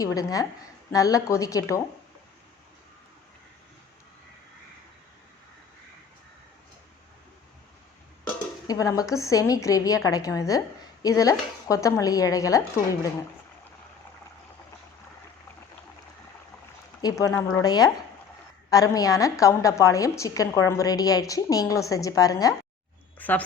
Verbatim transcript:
விடுங்க. நல்லா கொதிக்கட்டும். இப்போ நமக்கு செமி கிரேவியாக கிடைக்கும் இது. இதில் கொத்தமல்லி இலைகளை தூவி விடுங்க. இப்போ நம்மளுடைய அருமையான கவுண்டபாளையம் சிக்கன் குழம்பு ரெடி ஆயிடுச்சு. நீங்களும் செஞ்சு பாருங்கள்.